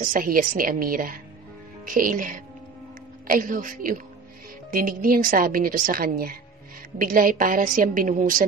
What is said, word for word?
sa hiyas ni Amira. Caleb, I love you. Dinig niyang sabi nito sa kanya. Bigla ay para siyang binuhusan